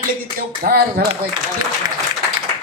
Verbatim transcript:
तितक्या उद्धार झाला पाहिजे.